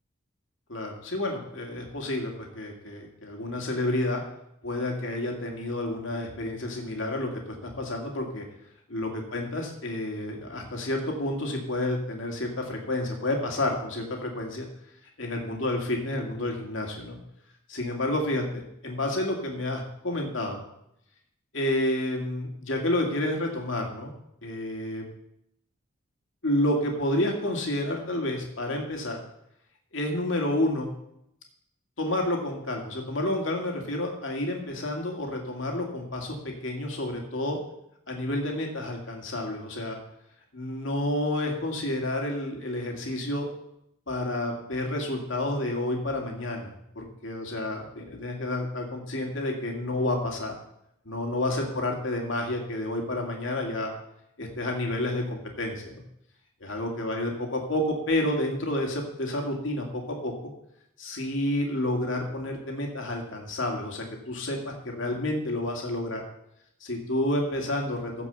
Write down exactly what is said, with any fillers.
Claro, sí, bueno, eh, es posible pues que, que- que alguna celebridad pueda que haya tenido alguna experiencia similar a lo que tú estás pasando, porque lo que cuentas eh, hasta cierto punto sí puede tener cierta frecuencia, puede pasar con cierta frecuencia en el mundo del fitness, en el mundo del gimnasio, ¿no? Sin embargo, fíjate, en base a lo que me has comentado, em, ya que lo que quieres es retomar, ¿no? Eh, lo que podrías considerar tal vez para empezar es número uno, tomarlo con calma. O sea, tomarlo con calma me refiero a ir empezando o retomarlo con pasos pequeños, sobre todo a nivel de metas alcanzables. O sea, no es considerar el, el ejercicio para ver resultados de hoy para mañana, porque, o sea, ti- tienes que estar estar consciente de que no va a pasar. No, no va a ser por arte de magia que de hoy para mañana ya estés a niveles de competencia, ¿no? Es algo que va a ir de poco a poco, pero dentro de esa, de esa rutina, poco a poco, sí lograr ponerte metas alcanzables, o sea, que tú sepas que realmente lo vas a lograr. Si tú empezando, retomando